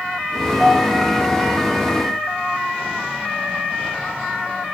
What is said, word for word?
(no speech)